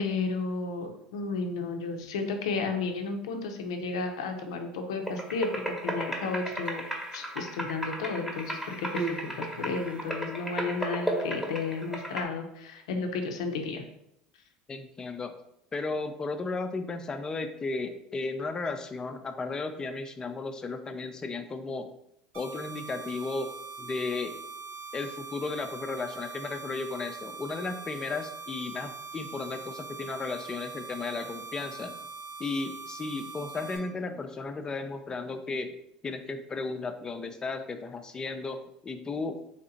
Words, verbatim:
Pero, uy, no, yo siento que a mí en un punto sí me llega a tomar un poco de fastidio, porque al fin y al cabo yo estoy dando todo, entonces, ¿por qué te preocupas por él? Entonces no vale nada de lo que te he demostrado, es lo que yo sentiría. Entiendo. Pero por otro lado estoy pensando de que en una relación, aparte de lo que ya mencionamos, los celos también serían como otro indicativo de el futuro de la propia relación. ¿A qué me refiero yo con esto? Una de las primeras y más importantes cosas que tiene una relación es el tema de la confianza. Y si constantemente la persona te está demostrando que tienes que preguntarte dónde estás, qué estás haciendo, y tú